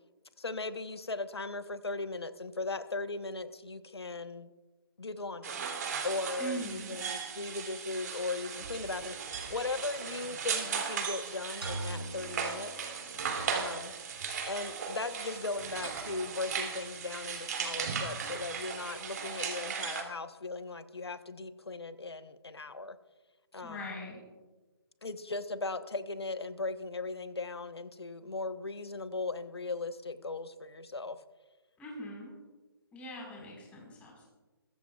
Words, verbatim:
So maybe you set a timer for thirty minutes, and for that thirty minutes, you can do the laundry, or you can do the dishes, or you can clean the bathroom. Whatever you think you can get done in that thirty minutes. Um, and that's just going back to breaking things down into smaller steps so that you're not looking at your entire house feeling like you have to deep clean it in an hour. Um, Right. It's just about taking it and breaking everything down into more reasonable and realistic goals for yourself. Mhm. Yeah, that makes sense. Abs